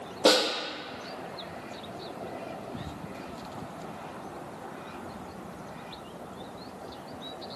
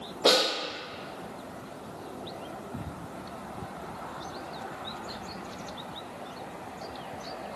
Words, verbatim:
(no speech)